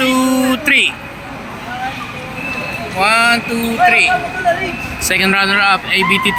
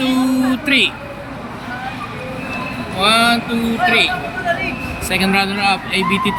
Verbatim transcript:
two, three. One, two, three. Second runner-up, A B T T